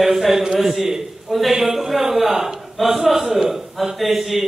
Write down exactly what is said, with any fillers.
したいと思いますし、この先も徳ラムがますます発展し、